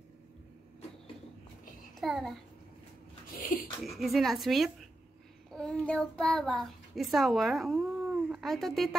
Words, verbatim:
Baba. Is it not sweet? No, Baba. It's sour? Oh, I thought it